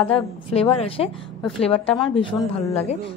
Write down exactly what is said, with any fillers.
আদা ফ্লেভার আসে, ওই ফ্লেভারটা আমার ভীষণ ভালো লাগে।